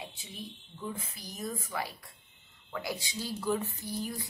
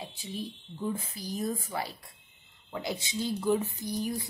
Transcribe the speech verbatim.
actually good feels like. What actually good feels